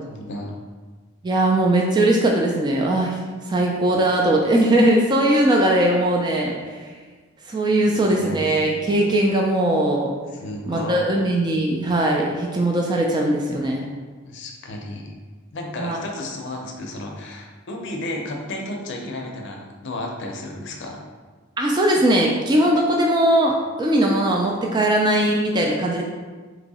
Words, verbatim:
いやーもうめっちゃ嬉しかったですね。あー、最高だと思って。そういうのがね、もうね、そういう、そうですね、経験がもう、また海に、はい、引き戻されちゃうんですよね。はい。あ、そうですね。基本どこでも海のものは持って帰らないみたいな感じ